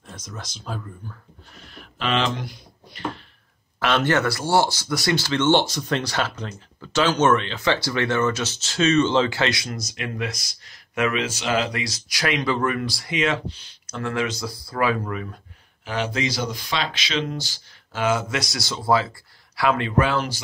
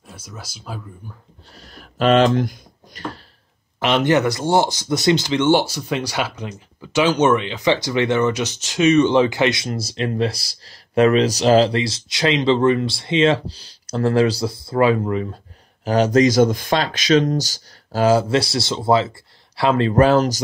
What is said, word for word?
There's the rest of my room. Um, and yeah, there's lots, there seems to be lots of things happening. But don't worry, effectively there are just two locations in this. There is uh, these chamber rooms here, and then there is the throne room. Uh, these are the factions. Uh, this is sort of like how many rounds